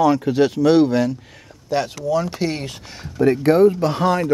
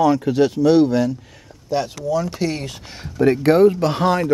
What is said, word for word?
on because it's moving. That's one piece, but it goes behind